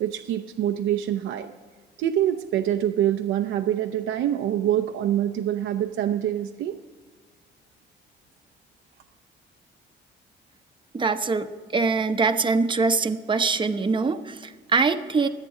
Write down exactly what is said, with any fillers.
which keeps motivation high. Do you think it's better to build one habit at a time or work on multiple habits simultaneously? That's a uh, that's an interesting question. You know, I think